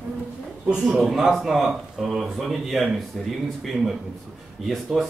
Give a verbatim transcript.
По суті, у нас на в зоні діяльності Рівненської митниці є сто